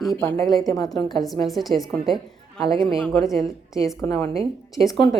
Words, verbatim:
ఈ పండగలు అయితే మాత్రం కలిసిమెలిసి చేసుకుంటే అలాగే మేము కూడా చేసుకున్నామండి చేసుకుంటాం